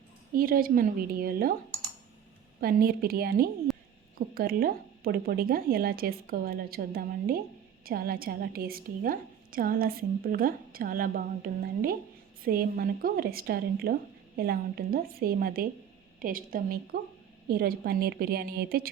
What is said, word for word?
ఈరోజు మన వీడియోలో పన్నీర్ బిర్యానీ కుక్కర్లో పొడి పొడిగా ఎలా చేసుకోవాలో చూద్దామండి. చాలా చాలా టేస్టీగా, చాలా సింపుల్గా, చాలా బాగుంటుందండి. సేమ్ మనకు రెస్టారెంట్లో ఎలా ఉంటుందో సేమ్ అదే టేస్ట్తో మీకు ఈరోజు పన్నీర్ బిర్యానీ అయితే